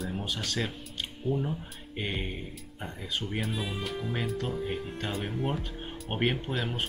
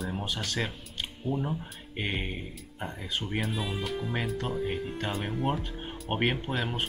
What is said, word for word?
podemos hacer uno eh, subiendo un documento editado en Word, o bien podemos